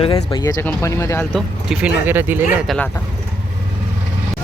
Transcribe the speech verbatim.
तर गाइस भैयाच्या कंपनीमध्ये आलतो, टिफिन वगैरे दिलेलं आहे त्याला आता.